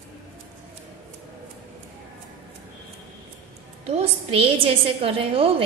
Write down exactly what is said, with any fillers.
तो स्प्रे जैसे कर रहे हो